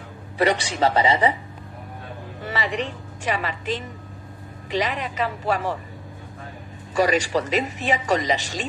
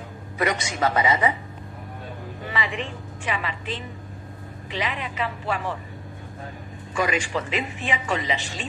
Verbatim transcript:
Próxima parada: Madrid, Chamartín, Clara Campoamor. Correspondencia con las líneas